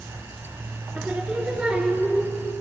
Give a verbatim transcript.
Aku udah punya teman.